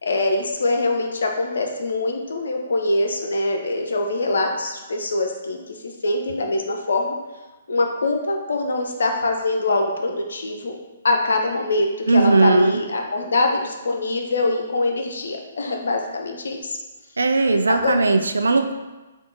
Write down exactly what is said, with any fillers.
É, isso é realmente acontece muito, eu conheço, né, eh, já ouvi relatos de pessoas que que se sentem da mesma forma, uma culpa por não estar fazendo algo produtivo a cada momento que ela está ali Uhum. acordada, disponível e com energia, basicamente isso. É, Agora exatamente, é uma